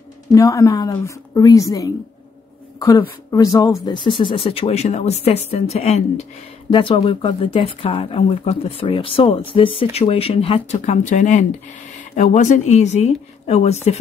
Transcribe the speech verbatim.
No amount of reasoning could have resolved this. This is a situation that was destined to end. That's why we've got the Death card and we've got the Three of Swords. This situation had to come to an end. It wasn't easy. It was difficult.